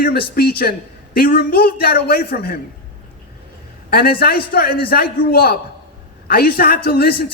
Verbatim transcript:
freedom of speech, and they removed that away from him. And as I start, and as I grew up, I used to have to listen to